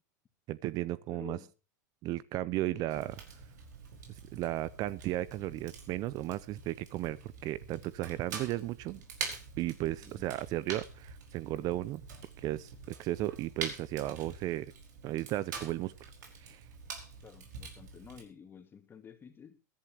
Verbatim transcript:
entendiendo como más el cambio y la, pues, la cantidad de calorías, menos o más que se tiene que comer, porque tanto exagerando ya es mucho, y pues, o sea, hacia arriba se engorda uno, porque es exceso, y pues hacia abajo se, ahí está, se come el músculo. Claro, bastante, ¿no? Y igual siempre en déficit.